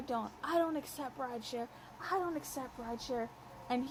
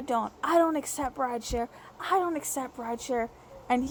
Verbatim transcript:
don't. I don't accept rideshare. I don't accept rideshare. And he